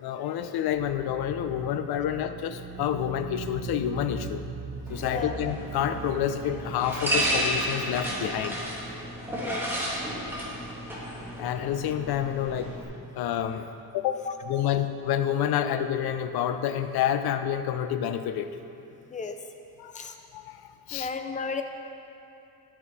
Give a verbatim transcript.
Uh, honestly, like when we talk about you know woman empowerment, not just a woman issue; it's a human issue. Society can can't progress if half of its population is left behind. And at the same time, you know, like um, women when women are educated and empowered, the entire family and community benefit it. Yes. And nowadays